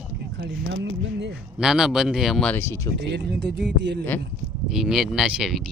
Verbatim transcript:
ખાલી નામનું બંધ ના ના બંધ હે અમારે શીખ્યું તો જોઈતી એટલે એ મેજ ના છે વિડિયો